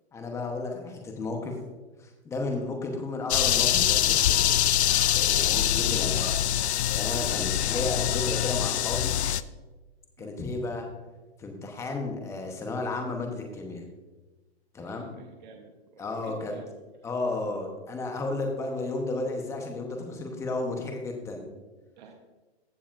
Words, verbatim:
انا بقى اقول لك على حته موقف. ده من ممكن تكون من اقرب المواقف اللي يعني انا كان ليا ذكرى كده مع اصحابي. كانت ايه بقى؟ في امتحان آه، الثانويه العامه ماده الكيمياء. تمام. اه كانت اه انا هقول لك بقى اليوم ده بدأ ازاي، عشان اليوم ده تفاصيله كتير قوي ومضحكه جدا.